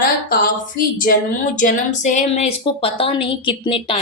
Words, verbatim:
काफी जन्मों जन्म से है, मैं इसको पता नहीं कितने टाइम